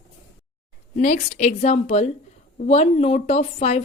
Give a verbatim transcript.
Next example, one note of five